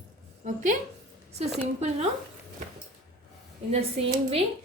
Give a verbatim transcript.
Okay, so simple, no? In the same way